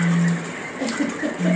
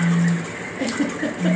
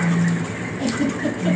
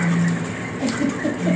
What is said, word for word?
(no speech)